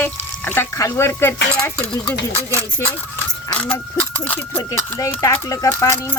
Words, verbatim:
आता खालवर करते, असे भिजू भिजू घ्यायचे आणि मग खुशखुशीत होते. लई टाकलं का पाणी